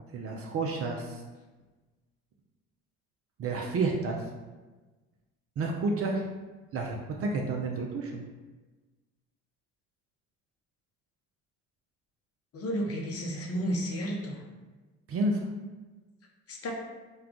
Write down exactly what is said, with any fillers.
de las joyas, de las fiestas, no escuchas las respuestas que están dentro tuyo. Todo lo que dices es muy cierto. Piensa. Está